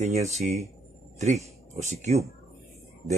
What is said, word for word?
Ganyan si three o si cube.